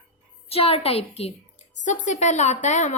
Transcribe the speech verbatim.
चार टाइप के। सबसे पहला आता है हमारा